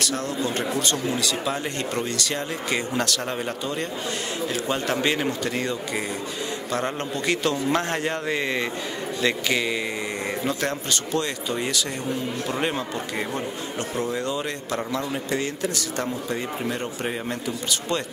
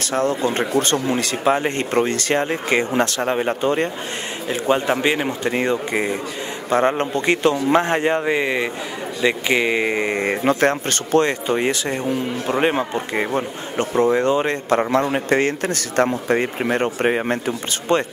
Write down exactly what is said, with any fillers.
con recursos municipales y provinciales, que es una sala velatoria, el cual también hemos tenido que pararla un poquito, más allá de, de que no te dan presupuesto, y ese es un problema porque bueno, los proveedores para armar un expediente necesitamos pedir primero previamente un presupuesto.